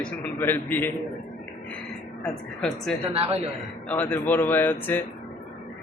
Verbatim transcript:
সুমন ভাইয়ের বিয়ে আজকে হচ্ছে আমাদের বড় ভাই হচ্ছে